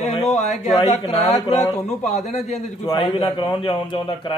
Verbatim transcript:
Kilo ਆ ਗਿਆ ਤਾਂ ਕਿਰਾਇਆ ਤੁਹਾਨੂੰ ਪਾ ਦੇਣਾ ਜੇ ਇਹਦੇ ਚ ਕੋਈ ਚੁਆਈ ਵੀ ਨਾ ਕਰਾਉਣ ਜਾਂ ਆਉਣ ਜਾਣ ਦਾ।